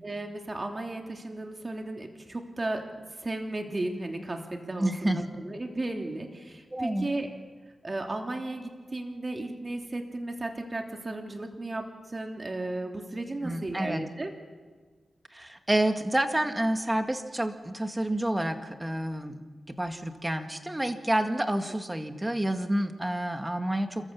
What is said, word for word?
Eee, mesela Almanya'ya taşındığını söyledin. E, ç çok da sevmediğin, hani, kasvetli havasından dolayı belli. Peki, eee, Almanya'ya gittiğinde ilk ne hissettin? Mesela tekrar tasarımcılık mı yaptın? Eee, bu sürecin nasıl Hımm, evet. ilerledi? Evet, zaten, eee, serbest çal tasarımcı olarak, eee, başvurup gelmiştim ve ilk geldiğimde ağustos ayıydı. Yazın, eee, Almanya çok